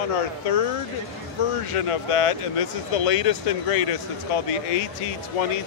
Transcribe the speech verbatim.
On our third version of that, and this is the latest and greatest, it's called the A T twenty